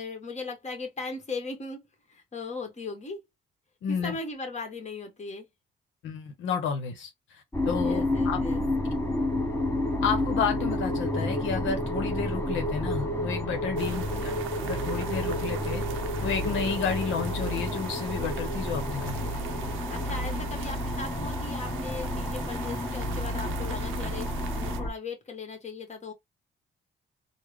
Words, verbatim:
मुझे लगता है कि टाइम सेविंग अ, होती होगी, कि न समय की बर्बादी नहीं होती है। उम, नॉट ऑलवेज़। तो यस, यस, आप यस। आपको बाद में पता चलता है कि अगर थोड़ी देर रुक लेते ना, तो एक बेटर डील मिल जाता। अगर थोड़ी देर रुक लेते, तो एक नई गाड़ी लॉन्च हो रही है जो उससे भी बेटर थी जो आपने खरीदी। अच्छा, ऐसा कभी आपके साथ हुआ कि आपने चीज़ें परचेज़ किया, उसके बाद आपको लगा कि अरे! थोड़ा वेट कर लेना चाहिए था, तो